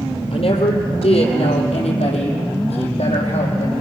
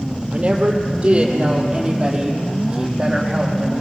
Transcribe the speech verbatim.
I never did know anybody with better health than